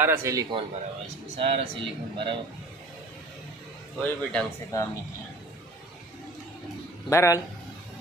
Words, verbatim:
सारा सिलिकॉन भरा हुआ, इसमें सारा सिलिकॉन भरा हुआ, कोई भी ढंग से काम नहीं किया। बहरहाल